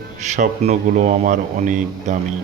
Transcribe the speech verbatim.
স্বপ্নগুলো আমার অনেক দামি।